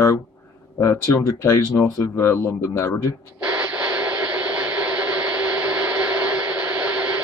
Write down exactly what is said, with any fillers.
uh, two hundred k's north of uh, London there, would you?